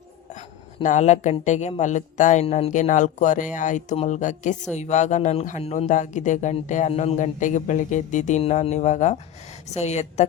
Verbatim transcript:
ನಾಲ್ಕು ಗಂಟೆಗೆ ಮಲಗ್ತಾ ನನಗೆ ನಾಲ್ಕೂವರೆ ಆಯಿತು ಮಲಗೋಕ್ಕೆ. ಸೊ ಇವಾಗ ನನಗೆ ಹನ್ನೊಂದು ಆಗಿದೆ ಗಂಟೆ. ಹನ್ನೊಂದು ಗಂಟೆಗೆ ಬೆಳಗ್ಗೆ ಎದ್ದಿದ್ದೀನಿ ನಾನು ಇವಾಗ. ಸೊ ಎದ್ದ